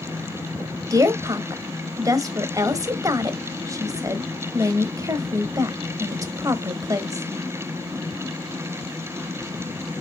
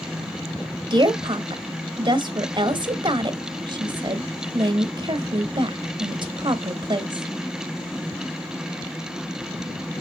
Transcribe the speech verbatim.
"Dear Papa, that's where Elsie got it," she said, laying it carefully back in its proper place.